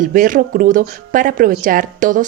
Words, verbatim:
el berro crudo para aprovechar todos